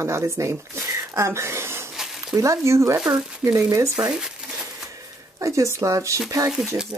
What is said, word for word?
found out his name. Um, we love you, whoever your name is, right? I just love, she packages